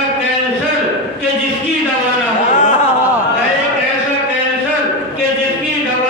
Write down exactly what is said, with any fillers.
cancer के जिसकी दवा ना हो, एक ऐसा कैंसर के जिसकी दवा